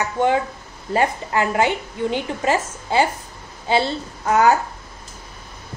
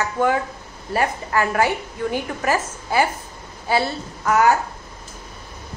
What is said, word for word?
backward, left and right, you need to press F, L, R